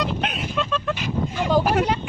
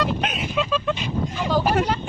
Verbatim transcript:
Mabaw ka sila.